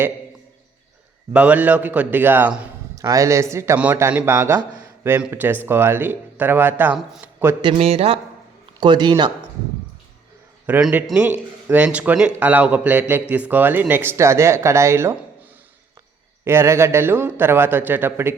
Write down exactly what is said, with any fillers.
బౌల్లోకి కొద్దిగా ఆయిల్ వేసి టమోటాని బాగా వేంపు చేసుకోవాలి. తర్వాత కొత్తిమీర, పుదీనా రెండింటిని వేయించుకొని అలా ఒక ప్లేట్లోకి తీసుకోవాలి. నెక్స్ట్ అదే కడాయిలో ఎర్రగడ్డలు, తర్వాత వచ్చేటప్పటికి